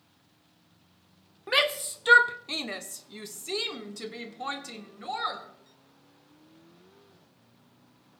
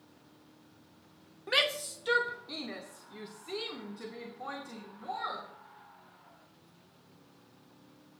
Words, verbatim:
Mister Penis, you seem to be pointing north.